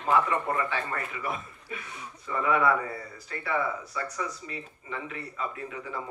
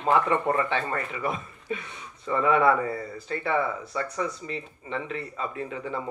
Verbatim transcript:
மாத்திரை போடுற டைம் ஆகிட்டு இருக்கோம். ஸோ அதனால் நான் ஸ்ட்ரெயிட்டாக சக்ஸஸ் மீட் நன்றி அப்படின்றது நம்ம